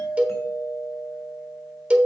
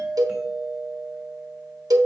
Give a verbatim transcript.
(no speech)